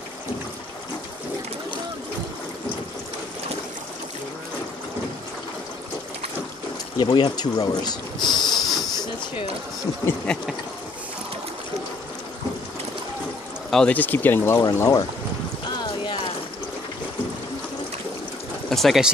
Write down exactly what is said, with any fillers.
Yeah, but we have two rowers. That's true. Oh, they just keep getting lower and lower. Oh, yeah. It's like I see